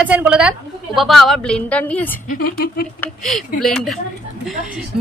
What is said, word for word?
বলে দেন। ও বাবা আবার ব্লেন্ডার নিয়েছে, ব্লেন্ডার